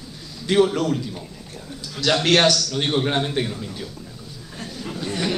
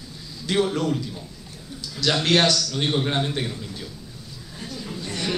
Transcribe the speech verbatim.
Digo lo último. Jan Bias nos dijo claramente que nos mintió.